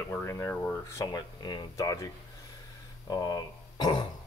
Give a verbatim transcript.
that were in there were somewhat you know, dodgy. Um,